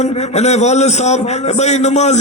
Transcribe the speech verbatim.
वाले साहब भाई नमाज